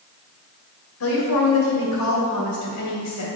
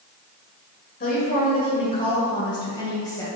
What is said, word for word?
Tell your former that he may call upon us to any extent